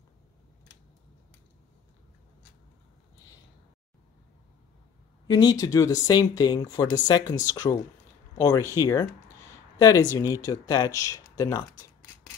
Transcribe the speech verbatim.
You need to do the same thing for the second screw over here. That is, you need to attach the nut.